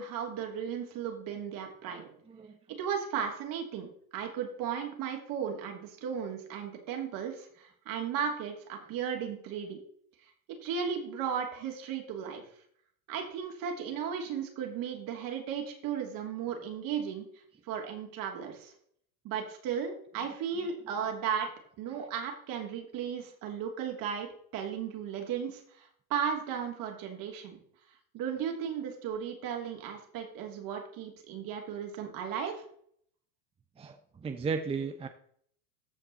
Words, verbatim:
how the ruins looked in their prime. It was fascinating. I could point my phone at the stones and the temples, and markets appeared in three D. It really brought history to life. I think such innovations could make the heritage tourism more engaging for young travelers. But still, I feel uh, that no app can replace a local guide telling you legends passed down for generations. Don't you think the storytelling aspect is what keeps India tourism alive? Exactly.